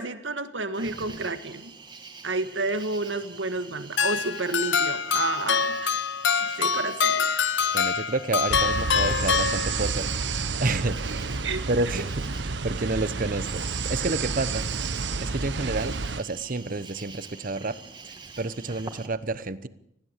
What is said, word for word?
nos podemos ir con Kraken. Ahí te dejo unas buenas bandas. O Super Litio. Ah, sí, corazón. Bueno, yo creo que ahorita mismo acabo de quedar bastante poser. Pero es porque no los conozco. Es que lo que pasa es que yo en general, o sea, siempre, desde siempre he escuchado rap, pero he escuchado mucho rap de Argentina.